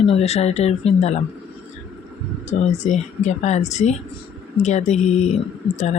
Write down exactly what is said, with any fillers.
ওকে শাড়িটা পিন্দালাম। তো ওই যে গিয়ে পালছি, গিয়া দেখি তারা